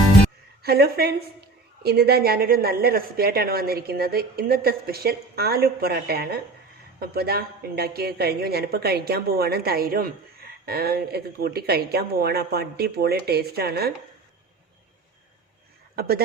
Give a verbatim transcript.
Hello friends, ഇന്നിതാ ഞാനൊരു നല്ല റെസിപ്പി ആയിട്ടാണ് വന്നിരിക്കുന്നത്. ഇന്നത്തെ സ്പെഷ്യൽ ആലു പൊറോട്ടയാണ്. അപ്പോൾ ഇതാ ഉണ്ടാക്കി കഴിഞ്ഞു. ഞാനിപ്പോൾ കഴിക്കാൻ പോവാണ്. തൈരും ഒക്കെ കൂട്ടി കഴിക്കാൻ പോവാണ്. അപ്പോൾ അടിപൊളി ടേസ്റ്റാണ്. അപ്പോൾ